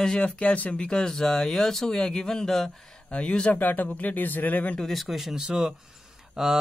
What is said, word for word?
of calcium, because uh, here also we are given the uh, use of data booklet is relevant to this question. So uh,